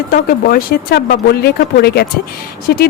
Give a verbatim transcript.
ত্বকে বয়সের ছাপ বা বলিরেখা পড়ে গেছে সেটি